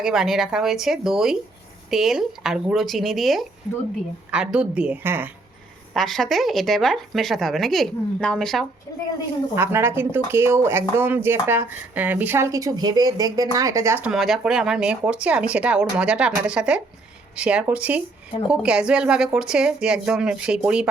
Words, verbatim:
আগে বানিয়ে রাখা হয়েছে দই, তেল আর গুঁড়ো চিনি দিয়ে, দুধ দিয়ে আর দুধ দিয়ে হ্যাঁ, তার সাথে এটা এবার মেশাতে হবে নাকি? নাও মেশাও। আপনারা কিন্তু কেউ একদম যে একটা বিশাল কিছু ভেবে দেখবেন না, এটা জাস্ট মজা করে আমার মেয়ে করছে, আমি সেটা ওর মজাটা আপনাদের সাথে শেয়ার করছি। খুব ক্যাজুয়ালভাবে করছে, যে একদম সেই পরি